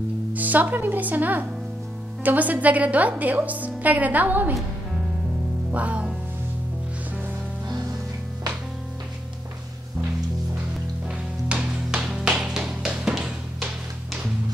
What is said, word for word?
Só pra me impressionar? Então você desagradou a Deus pra agradar o homem? Uau!